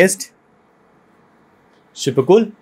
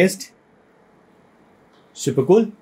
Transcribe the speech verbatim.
Super cool.